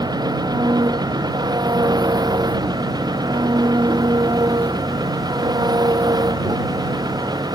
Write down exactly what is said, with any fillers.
(no speech)